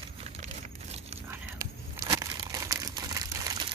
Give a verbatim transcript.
Oh no.